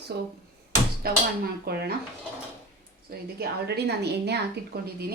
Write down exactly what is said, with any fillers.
So stove on ಮಾಡ್ಕೊಳ್ಳೋಣ. So ಇದಕ್ಕೆ already ನಾನು ಎಣ್ಣೆ ಹಾಕಿಟ್ಕೊಂಡಿದ್ದೀನಿ.